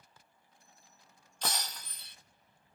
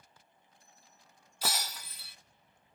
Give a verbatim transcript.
(no speech)